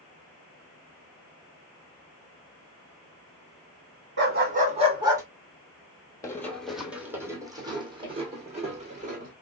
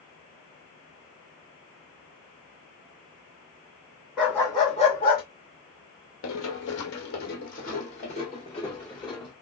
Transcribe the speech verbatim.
(no speech)